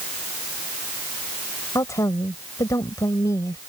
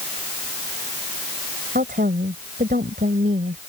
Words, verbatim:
I'll tell you, but don't blame me.